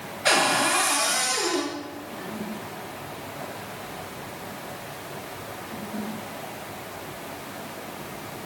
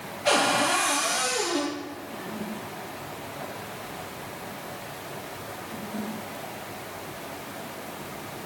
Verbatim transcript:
(no speech)